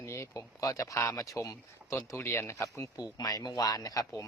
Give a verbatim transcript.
วันนี้ผมก็จะพามาชมต้นทุเรียนนะครับเพิ่งปลูกใหม่เมื่อวานนะครับผม